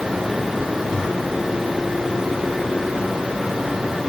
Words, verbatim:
(no speech)